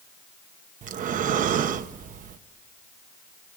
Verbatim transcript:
(no speech)